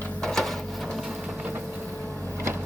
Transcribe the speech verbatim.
(no speech)